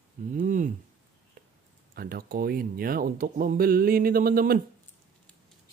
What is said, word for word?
Hmm, ada koinnya untuk membeli nih teman-teman.